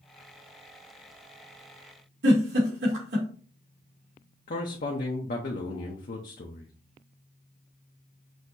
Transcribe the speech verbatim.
Corresponding Babylonian food story.